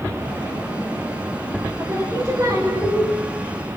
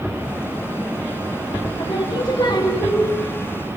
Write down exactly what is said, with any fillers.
(no speech)